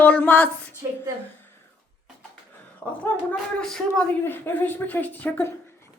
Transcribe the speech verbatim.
Olmaz. Çektim. Aklım buna böyle sığmadı gibi. Nefesimi kesti Çakıl.